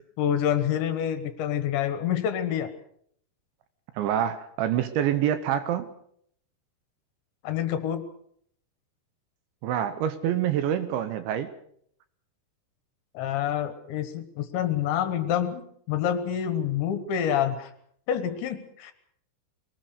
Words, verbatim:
वो जो अंधेरे में दिखता नहीं था, मिस्टर इंडिया। वाह, और मिस्टर इंडिया था कौन? अनिल कपूर। वाह, उस फिल्म में हीरोइन कौन है भाई? आ, इस उसका नाम एकदम मतलब कि मुंह पे याद है लेकिन